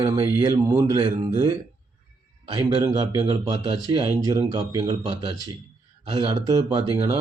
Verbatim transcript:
நம்ம இயல் மூன்றில் இருந்து ஐம்பெருங்காப்பியங்கள் பார்த்தாச்சு, ஐஞ்சிறுங்காப்பியங்கள் பார்த்தாச்சு. அதுக்கு அடுத்தது பார்த்திங்கன்னா